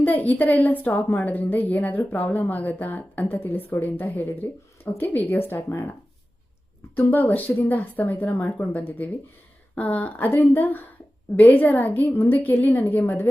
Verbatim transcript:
ಈ ತರ ಎಲ್ಲ ಸ್ಟಾಪ್ ಮಾಡೋದ್ರಿಂದ ಏನಾದರೂ ಪ್ರಾಬ್ಲಮ್ ಆಗುತ್ತಾ ಅಂತ ತಿಳಿಸ್ಕೊಡಿ ಅಂತ ಹೇಳಿದ್ರಿ. ಓಕೆ, ವಿಡಿಯೋ ಸ್ಟಾರ್ಟ್ ಮಾಡೋಣ. ತುಂಬ ವರ್ಷದಿಂದ ಹಸ್ತಮೈಥುನ ಮಾಡ್ಕೊಂಡು ಬಂದಿದ್ದೀವಿ. ಅದರಿಂದ ಬೇಜಾರಾಗಿ ಮುಂದಕ್ಕೆ ಎಲ್ಲಿ ನನಗೆ ಮದುವೆ